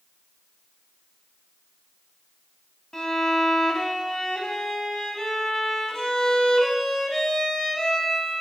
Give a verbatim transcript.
(no speech)